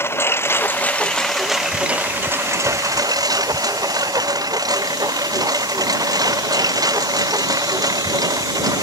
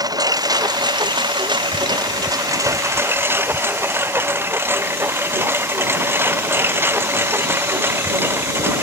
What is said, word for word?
(no speech)